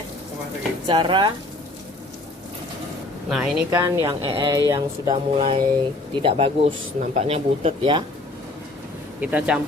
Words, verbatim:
cara. Nah ini kan yang ee yang sudah mulai tidak bagus, nampaknya butet ya. Kita campur